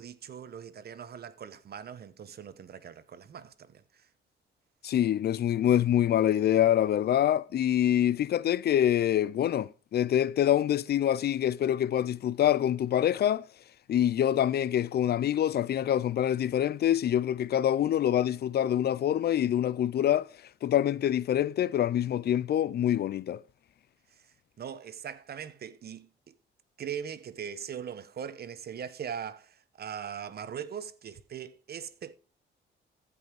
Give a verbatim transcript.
dicho, los italianos hablan con las manos, entonces uno tendrá que hablar con las manos también. Sí, no es muy, no es muy mala idea, la verdad. Y fíjate que, bueno, eh, te, te da un destino así que espero que puedas disfrutar con tu pareja y yo también, que es con amigos. Al fin y al cabo son planes diferentes y yo creo que cada uno lo va a disfrutar de una forma y de una cultura totalmente diferente, pero al mismo tiempo muy bonita. No, exactamente. Y créeme que te deseo lo mejor en ese viaje a, a Marruecos, que esté espectacular.